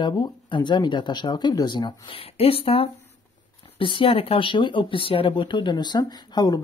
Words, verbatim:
بوو ئەنجامی داتاشراوەکەی بدۆزینەوە. ئێستا پرسیارە کاو شێوەی ئەو پرسیارە بۆ تۆ دەنووسم هەوڵ